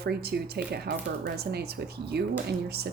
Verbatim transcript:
free to take it however it resonates with you and your situation.